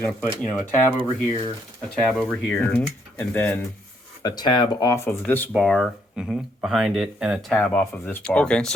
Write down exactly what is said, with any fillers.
We're going to put, you know, a tab over here, a tab over here, mm-hmm. and then a tab off of this bar mm-hmm. behind it, and a tab off of this bar. Okay.